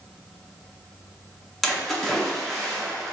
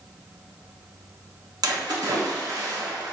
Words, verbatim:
(no speech)